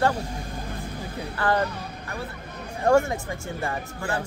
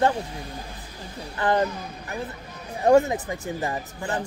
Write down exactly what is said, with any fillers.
That was really nice. Okay. Um, I wasn't, I wasn't expecting that, but yeah. I'm